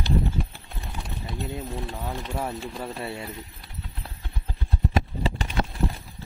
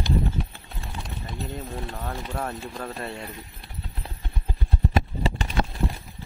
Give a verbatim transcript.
கையிலே மூணு நாலு புறா அஞ்சு புறா கிட்ட ஏறுது.